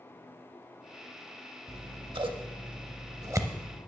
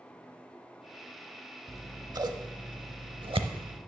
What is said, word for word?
(no speech)